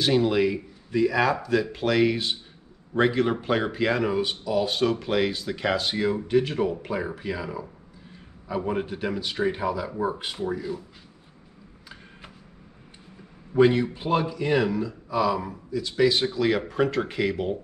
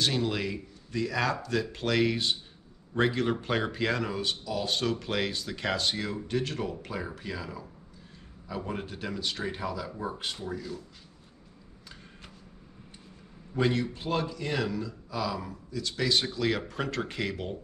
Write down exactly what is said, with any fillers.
Amazingly, the app that plays regular player pianos also plays the Casio digital player piano. I wanted to demonstrate how that works for you. When you plug in, um, it's basically a printer cable